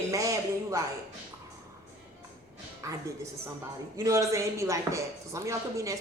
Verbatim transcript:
mad when you like, I did this to somebody. You know what I'm saying? It'd be like that. So some of y'all could be in that